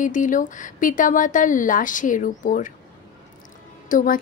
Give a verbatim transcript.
দিল পিতামাতার লাশের উপর। তোমাকে